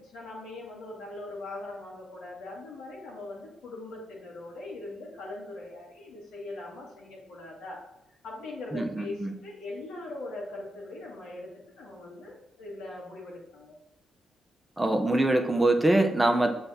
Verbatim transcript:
நம்மையே வந்து ஒரு நல்ல ஒரு வாகனம் வாங்கக்கூடாது, அந்த மாதிரி நம்ம வந்து குடும்பத்தினரோட இருந்து கலந்துரையாடி இது செய்யலாமா செய்யக்கூடாதா அப்படிங்கறத ம்ஹ்ம், ம். பேசிட்டு எல்லாரோட கருத்துக்களையும் நம்ம எடுத்துட்டு நம்ம வந்து இதுல முடிவெடுக்கணும். ஓ! முடிவெடுக்கும்போது நாம